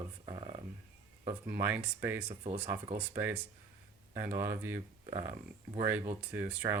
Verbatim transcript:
of um, of mind space, of philosophical space, and a lot of you um, were able to straddle